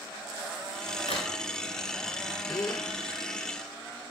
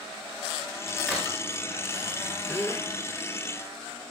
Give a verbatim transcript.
(no speech)